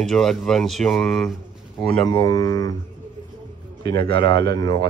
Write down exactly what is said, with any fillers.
Medyo advance yung una mong pinag-aralan, no?